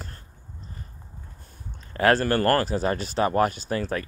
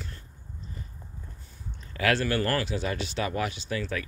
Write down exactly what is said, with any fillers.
It hasn't been long since I just stopped watching things like